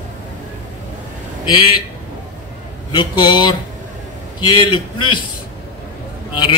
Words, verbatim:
Et le corps qui est le plus en